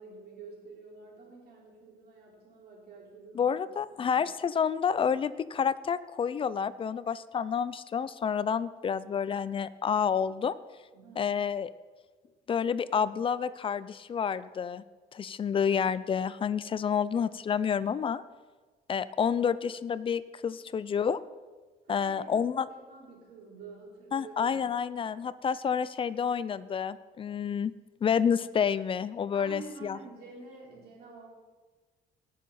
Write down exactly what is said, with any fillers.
gibi gösteriyorlardı ama kendi çocuğun hayatına bak ya, çocuk Bu arada her sezonda öyle bir karakter koyuyorlar. Ben onu başta anlamamıştım ama sonradan biraz böyle hani aa oldu. Ee, Böyle bir abla ve kardeşi vardı taşındığı yerde. Hangi sezon olduğunu hatırlamıyorum ama e, on dört yaşında bir kız çocuğu. E, onunla ortalama bir kızdı, Heh, aynen hatırlıyorum. aynen. Hatta sonra şeyde oynadı. Hmm, Wednesday mi? O böyle Aynen siyah. aynen, Cene, Cene o.